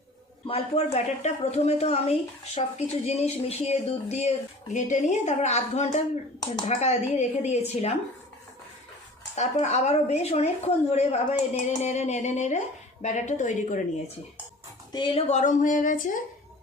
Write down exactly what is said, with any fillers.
মালপোয়ার ব্যাটারটা প্রথমে তো আমি সব কিছু জিনিস মিশিয়ে দুধ দিয়ে ঘেঁটে নিয়ে তারপর আধ ঘন্টা ঢাকা দিয়ে রেখে দিয়েছিলাম। তারপর আবারও বেশ অনেকক্ষণ ধরে বাবা নেড়ে নেড়ে নেড়ে নেড়ে ব্যাটারটা তৈরি করে নিয়েছি। তেলও গরম হয়ে গেছে,